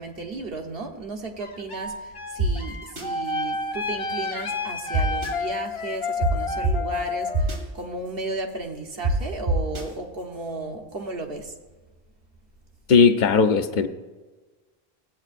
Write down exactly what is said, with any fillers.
libros, ¿no? No sé qué opinas si, si tú te inclinas hacia los viajes, hacia conocer lugares como un medio de aprendizaje o, o cómo, cómo lo ves. Sí, claro, este,